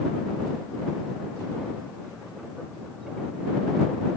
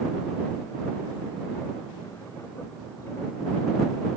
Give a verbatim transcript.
(no speech)